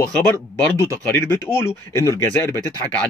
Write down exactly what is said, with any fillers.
وخبر برضه تقارير بتقوله انه الجزائر بتضحك على